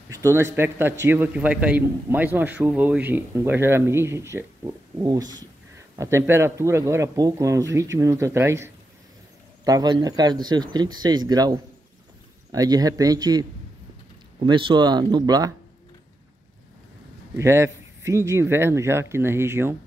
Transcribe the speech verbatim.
Estou na expectativa que vai cair mais uma chuva hoje em Guajará-Mirim, gente. Os, a temperatura agora há pouco, uns vinte minutos atrás, estava na casa dos seus trinta e seis graus. Aí de repente começou a nublar. Já é fim de inverno já aqui na região.